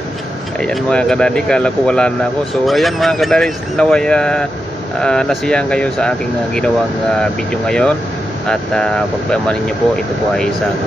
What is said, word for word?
Ayan mga kadadi, kala ko wala na ako. So ayan mga kadadi, naway uh, uh, nasiyang kayo sa aking uh, ginawang uh, video ngayon. At uh, pagpamanin nyo po, ito po ay isang